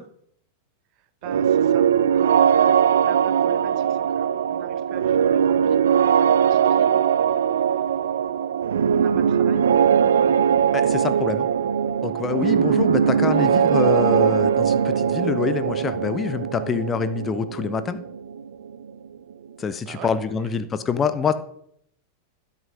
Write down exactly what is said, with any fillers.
Bah c'est ça. La vraie problématique, c'est qu'on n'arrive plus à vivre dans les grandes villes, on est dans les petites villes, on n'a pas de travail. Bah, c'est ça le problème. Donc bah, oui, bonjour, bah, t'as qu'à aller vivre euh, dans une petite ville, le loyer il est moins cher. Bah oui, je vais me taper une heure et demie de route tous les matins. Ça, si tu Ah parles ouais. du grande ville. Parce que moi, moi